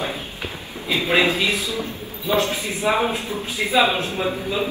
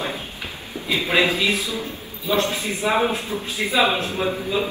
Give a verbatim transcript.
E, perante isso, nós precisávamos, porque precisávamos de uma